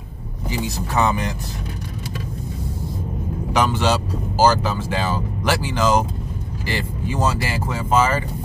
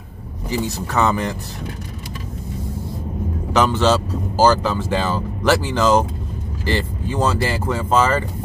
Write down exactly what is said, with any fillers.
Give me some comments. Thumbs up or thumbs down. Let me know if you want Dan Quinn fired